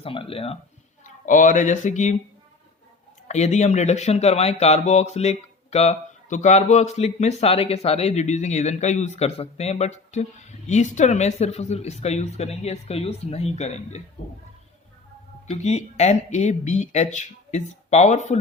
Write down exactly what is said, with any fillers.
समझ लेना। और जैसे कि यदि हम रिडक्शन करवाएं कार्बोक्सिलिक का, तो कार्बोक्सिलिक में सारे के सारे रिड्यूसिंग एजेंट का यूज़ कर सकते हैं, बट ईस्टर में सिर्फ और सिर्फ इसका यूज़ करेंगे, इसका यूज़ नहीं करेंगे, क्योंकि N A B H is powerful